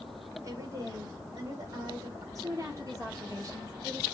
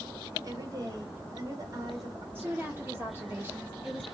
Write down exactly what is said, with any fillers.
Every day, under the eyes of... Soon after these observations, it was